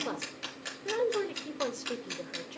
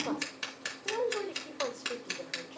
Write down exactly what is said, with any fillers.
Because even though it keep on speaking the culture,